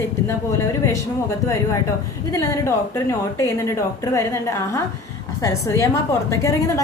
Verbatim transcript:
തെറ്റുന്ന പോലെ ഒരു വിഷമം മുഖത്ത് വരുക കേട്ടോ. ഇതെല്ലാം തന്നെ ഡോക്ടർ നോട്ട് ചെയ്യുന്നുണ്ട്. ഡോക്ടർ വരുന്നുണ്ട്. ആഹാ സരസ്വതി അമ്മ പുറത്തേക്ക് ഇറങ്ങുന്നുണ്ട്.